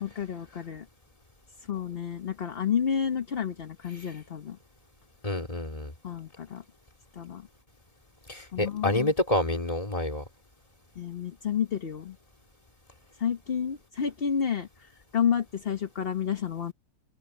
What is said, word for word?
わかるわかる。そうね。だからアニメのキャラみたいな感じだよね、多分。うんうんうん。ファンからしたら。え、アニメとかは見んの？前は。えー、めっちゃ見てるよ。最近、最近ね、頑張って最初から見出したのワン